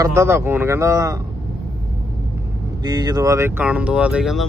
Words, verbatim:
ਕਰਦਾ ਤਾਂ ਫੋਨ ਕਹਿੰਦਾ ਬੀਜ ਦਵਾ ਦੇ ਕਣ ਦਵਾ ਦੇ ਕਹਿੰਦਾ